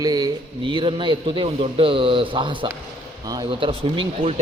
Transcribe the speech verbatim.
ಅಲ್ಲಿ ನೀರನ್ನು ಎತ್ತೋದೇ ಒಂದು ದೊಡ್ಡ ಸಾಹಸ. ಇವತ್ತರ ಸ್ವಿಮ್ಮಿಂಗ್ ಪೂಲ್